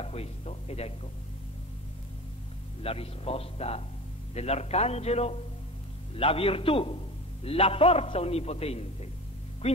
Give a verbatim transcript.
questo, ed ecco la risposta dell'Arcangelo: la virtù, la forza onnipotente